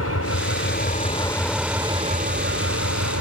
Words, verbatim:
(no speech)